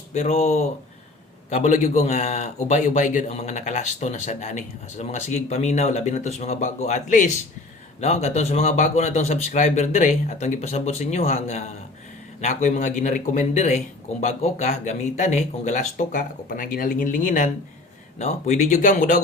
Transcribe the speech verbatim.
Pero kabalog yung nga uh, ubay-ubay gyud ang mga nakalasto na sad ani. Uh, sa mga sigig paminaw labi na to sa mga bago, at least no, katong sa mga bago na tong subscriber dire atong gipasabot sa inyo hang uh, na ako yung mga gina-recommend dire kung bago ka gamitan eh, kung galasto ka ako pa na ginalingin-linginan no, pwede jud kang mudaw